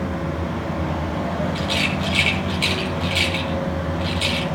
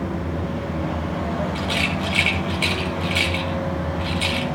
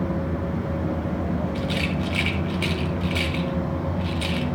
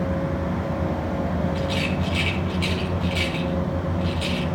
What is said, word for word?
(no speech)